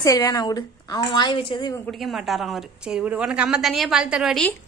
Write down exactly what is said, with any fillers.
சரி வேணாம் விடு, அவன் வாய் வச்சது இவன் குடிக்க மாட்டாரான் அவரு. சரி விடு, உனக்கு அம்மா தனியா பால் தருவாடி.